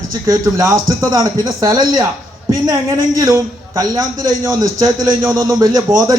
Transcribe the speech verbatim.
കയറ്റും. ലാസ്റ്റത്തതാണ്. പിന്നെ സ്ഥലമില്ല. പിന്നെ എങ്ങനെങ്കിലും കല്യാണത്തിൽ കഴിഞ്ഞോ നിശ്ചയത്തിൽ കഴിഞ്ഞോ എന്നൊന്നും വലിയ ബോധം